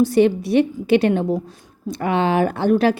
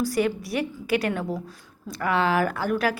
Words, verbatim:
Shape দিয়ে কেটে নেব। আর আলুটাকে